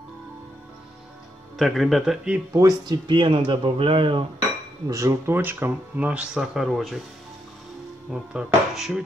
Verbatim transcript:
Так, ребята, и постепенно добавляю к желточкам наш сахарочек. Вот так чуть-чуть.